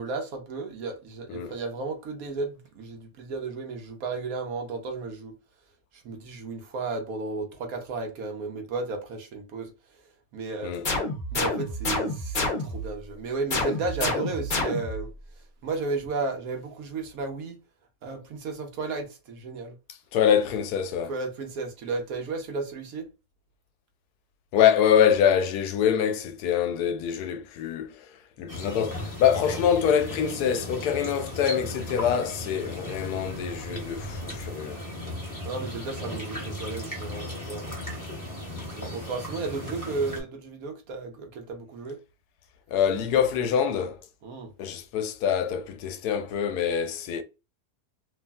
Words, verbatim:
Las un peu, il y a, il y a, ouais. il y a vraiment que des Z où j'ai du plaisir de jouer, mais je joue pas régulièrement. De temps en temps, je me joue, je me dis, je joue une fois pendant trois quatre heures avec euh, mes potes et après je fais une pause. Mais, euh, ouais. mais en fait, c'est, c'est trop bien le jeu. Mais ouais, mais Zelda, j'ai adoré aussi. Euh, moi, j'avais joué, à, j'avais beaucoup joué sur la Wii. Uh, Princess of Twilight, c'était génial. Twilight Princess, ouais. Twilight Princess, tu l'as, t'as joué à celui-là, celui-ci ? Ouais, ouais, ouais, j'ai, j'ai joué, mec, c'était un des, des jeux les plus. Les plus intenses. Bah franchement, Twilight Princess, Ocarina of Time, et cetera, c'est vraiment des jeux de fou furieux. Non, mais Zelda, c'est un jeu préféré. Bon, sinon, il y a d'autres jeux, que, d'autres jeux vidéo que t'as, auxquels t'as beaucoup joué euh, League of Legends, mm. je sais pas si t'as, t'as pu tester un peu, mais c'est